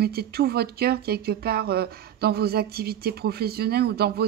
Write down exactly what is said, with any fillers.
Mettez tout votre cœur quelque part euh, dans vos activités professionnelles ou dans vos